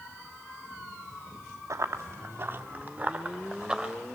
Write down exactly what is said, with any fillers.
(no speech)